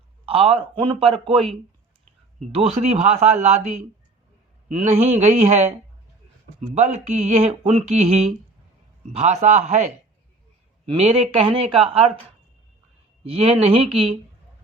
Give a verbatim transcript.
और उन पर कोई दूसरी भाषा लादी नहीं गई है, बल्कि यह उनकी ही भाषा है। मेरे कहने का अर्थ यह नहीं कि